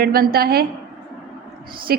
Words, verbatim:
बनता है